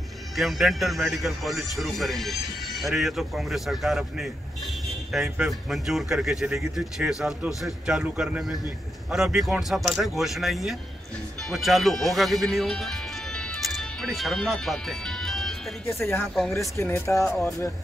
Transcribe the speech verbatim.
कि हम dental medical college शुरू करेंगे। अरे ये तो कांग्रेस सरकार अपने टाइम पे मंजूर करके चलेगी थी, छः साल तो उसे चालू करने में भी, और अभी कौन सा पता है, घोषणा ही है, वो चालू होगा कि भी नहीं होगा। बड़ी शर्मनाक बातें हैं। इस तरीके से यहाँ कांग्रेस के नेता और